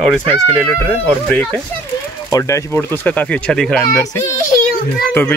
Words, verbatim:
और इसमें एक्सीलरेटर है और ब्रेक है और डैशबोर्ड तो उसका काफ़ी अच्छा दिख रहा है अंदर से। तो